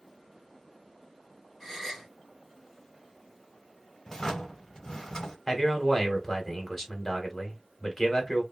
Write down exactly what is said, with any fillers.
Have your own way, replied the Englishman doggedly, but give up your